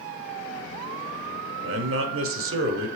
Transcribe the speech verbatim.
And not necessarily